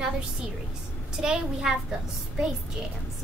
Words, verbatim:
Another series. Today we have the Space Jam.